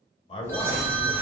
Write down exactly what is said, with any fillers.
My wife